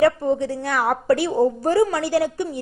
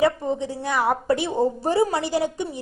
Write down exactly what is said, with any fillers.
போகுதுங்க. அப்படி ஒவ்வொரு மனிதனுக்கும்